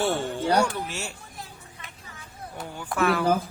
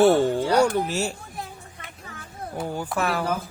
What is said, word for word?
โอ้โหลูกนี้โอ้ฟาว